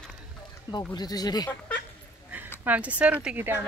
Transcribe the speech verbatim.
बघू दे तुझे रे. आमची सर होती की त्या